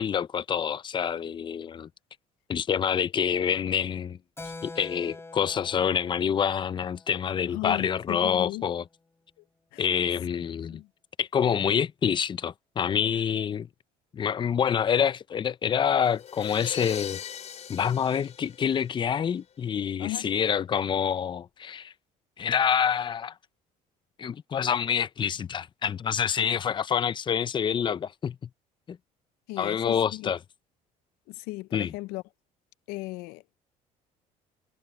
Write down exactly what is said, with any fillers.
loco todo, o sea, de, el tema de que venden eh, cosas sobre marihuana, el tema del barrio Ok. rojo, eh, es como muy explícito. A mí, bu- bueno, era, era, era como ese, vamos a ver qué, qué es lo que hay, y Ajá. sí, era como, era cosas muy explícitas. Entonces sí, fue, fue una experiencia bien loca. A Sí, mí me eso sí. gusta. Sí, por Mm, ejemplo, eh,